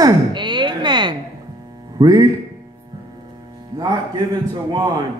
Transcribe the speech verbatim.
Amen. Read. Not given to wine.